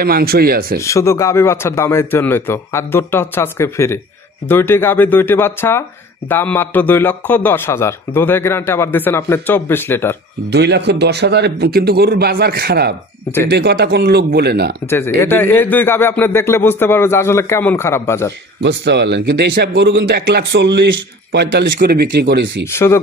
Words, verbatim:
মাংসই আছে, শুধু গাভী বাচ্চার দামের জন্যই তো। আর দুধটা হচ্ছে আজকে ফ্রি, দুইটি গাভী দুইটি বাচ্চা, দাম মাত্র দুই লক্ষ দশ হাজার। দুধের গ্যারান্টি আবার দিচ্ছেন আপনি চব্বিশ লিটার। দুই লক্ষ দশ হাজার কিন্তু গরুর বাজার খারাপ, এই কথা কোন লোক বলে না। এটা এই দুই গাভী আপনি দেখলে বুঝতে পারবে যে আসলে কেমন খারাপ বাজার, বুঝতে পারলেন। কিন্তু এইসব গরু কিন্তু এক লাখ চল্লিশ পঁয়তাল্লিশ করে বিক্রি করেছি শুধু